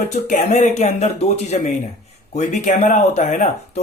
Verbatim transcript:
बच्चों कैमरे के अंदर दो चीजें मेन है। कोई भी कैमरा होता है ना तो